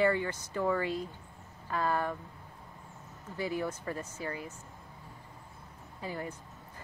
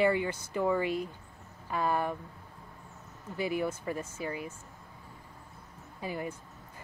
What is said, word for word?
share your story um, videos for this series. Anyways.